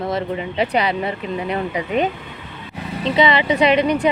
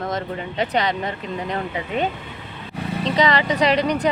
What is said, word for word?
అమ్మవారి గుడి అంట చార్మినార్ కిందనే ఉంటుంది. ఇంకా అటు సైడ్ నుంచి